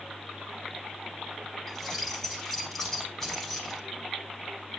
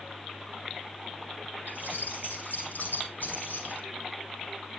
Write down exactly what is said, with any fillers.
(no speech)